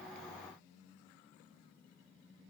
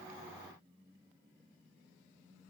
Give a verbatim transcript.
(no speech)